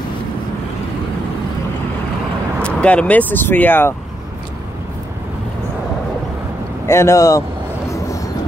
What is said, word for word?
Got a message for y'all. And uh